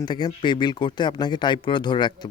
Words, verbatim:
থেকে পে বিল করতে আপনাকে টাইপ করে ধরে রাখতে